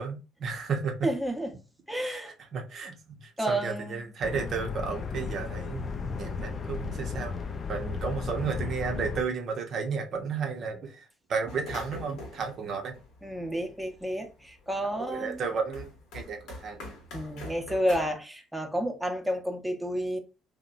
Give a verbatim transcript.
Xong giờ tự Còn nhiên thấy đời tư của ông cái giờ thấy nhạc nặng cũng sao sao. Và có một số người tôi nghe đời tư nhưng mà tôi thấy nhạc vẫn hay là bạn biết Thắng đúng không? Thắng của Ngọt đấy. Ừ, biết biết biết có. Vì lẽ tôi vẫn nghe nhạc của Thắng. Ừ, ngày xưa là à, có một anh trong công ty tôi